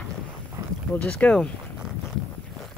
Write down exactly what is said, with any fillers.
we'll just go.